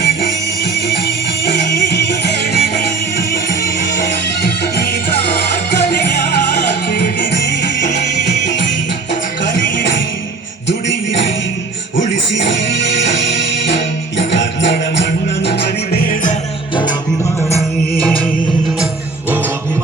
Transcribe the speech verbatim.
ಉಳಿಸಿ ಈ ಕನ್ನಡ ಮಣ್ಣನ್ನು ಮರಿಬೇಡ.